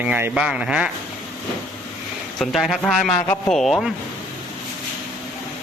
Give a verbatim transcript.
ยังไงบ้างนะฮะสนใจทักทายมาครับผม